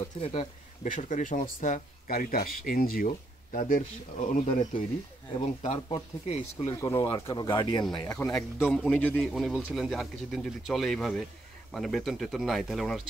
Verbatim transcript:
হচ্ছেন এটা বেসরকারি সংস্থা কারিটাস এনজিও তাদের অনুদানে তৈরি এবং তারপর থেকে স্কুলের কোনো আর কোনো গার্ডিয়ান নাই। এখন একদম উনি যদি উনি বলছিলেন যে আর কিছুদিন যদি চলে এইভাবে মানে বেতন টেতন নাই তাহলে ওনার